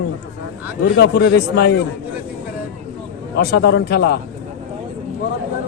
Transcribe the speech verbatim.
দুর্গাপুরের ইসমাইল, অসাধারণ খেলা।